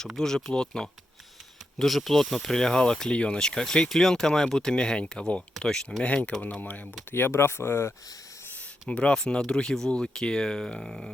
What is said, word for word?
щоб дуже плотно, дуже плотно прилягала клійоночка. Клійонка має бути м'ягенька, во, точно, м'ягенька вона має бути. Я брав, брав на другі вулики